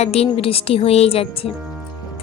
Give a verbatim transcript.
দিন বৃষ্টি হয়েই যাচ্ছে।